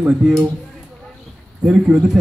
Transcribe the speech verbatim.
Thank you.